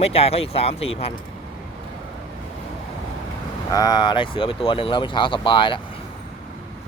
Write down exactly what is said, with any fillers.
ไม่จ่ายเขาอีกสามสี่พันอ่าได้เสือไปตัวหนึ่งแล้วเมื่อเช้าสบายแล้ว